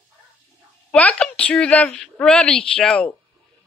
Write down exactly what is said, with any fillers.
Welcome to the Freddy Show.